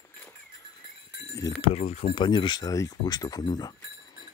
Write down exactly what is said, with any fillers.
Y el perro del compañero está ahí puesto con una.